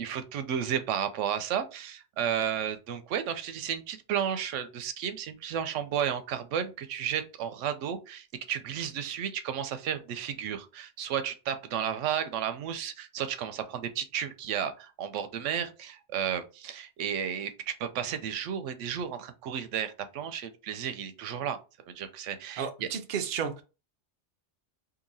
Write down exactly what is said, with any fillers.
il faut tout doser par rapport à ça. Heu, donc ouais, donc je te dis, c'est une petite planche, de ski, c'est une petite planche en bois et en carbone que tu jettes en radeau et que tu glisses dessus et tu commences à faire des figures. Soit tu tapes dans la vague, dans la mousse, soit tu commences à prendre des petits tubes qu'il y a en bord de mer, heu et et puis tu peux passer des jours et des jours en train de courir derrière ta planche et le plaisir, il est toujours là. Ça veut dire que c'est Alors, il y a petite question.